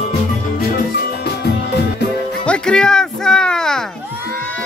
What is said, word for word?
Oi, criança!